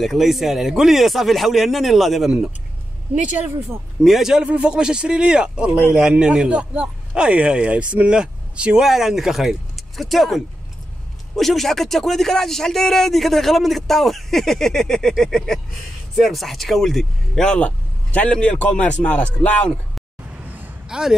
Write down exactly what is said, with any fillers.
لك الله يسهل عليك. قول لي صافي الحول هناني الله دابا منه مئة ألف الفوق مئة ألف الفوق باش تشري ليا والله الا هناني الله. هاي هاي هاي بسم الله شي واعر عندك اخايل كتاكل وشوف شحال كتاكل هذيك راه شحال دايره هذيك كتغلى من ديك الطاول. سير بصحتك اولدي يلا تعلم لي الكوميرس مع راسك الله يعاونك.